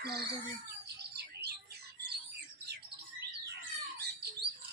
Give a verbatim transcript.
Wow.